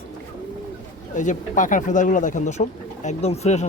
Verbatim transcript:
এই যে পাখার ফেদারগুলো দেখেন দর্শক, একদম ফ্রেশ